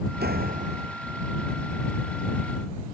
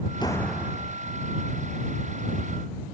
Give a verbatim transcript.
(no speech)